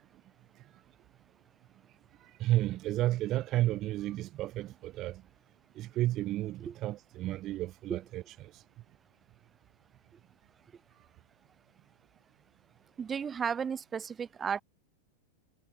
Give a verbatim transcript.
Hmm, exactly. That kind of music is perfect for that. It creates a mood without demanding your full attentions. Do you have any specific art?